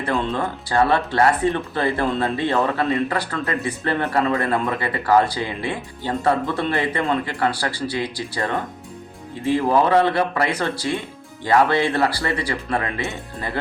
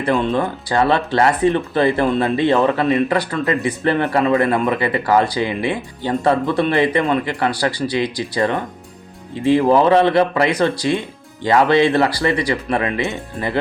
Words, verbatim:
అయితే ఉందో చాలా క్లాసీ లుక్తో అయితే ఉందండి. ఎవరికన్నా ఇంట్రెస్ట్ ఉంటే డిస్ప్లే మీద కనబడే నెంబర్కి అయితే కాల్ చేయండి. ఎంత అద్భుతంగా అయితే మనకి కన్స్ట్రక్షన్ చేయించి ఇచ్చారో. ఇది ఓవరాల్గా ప్రైస్ వచ్చి యాభై ఐదు లక్షలు అయితే చెప్తున్నారండి. నెగ